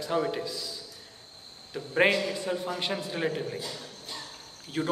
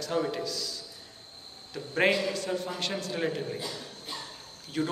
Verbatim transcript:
That's how it is. The brain itself functions relatively. You don't